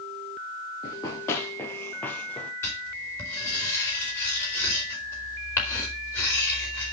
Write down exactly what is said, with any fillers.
(no speech)